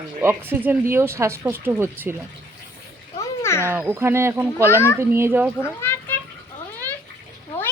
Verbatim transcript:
Oxygen দিয়েও শ্বাসকষ্ট হচ্ছিল। ওখানে এখন কল্যাণীতে নিয়ে যাওয়ার পরে